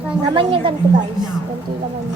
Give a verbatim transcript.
Laman niya ganito guys. Ganito laman niya.